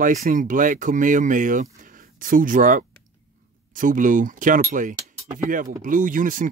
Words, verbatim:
Spicing Black Kamehameha, two drop, two blue, counterplay. If you have a blue unison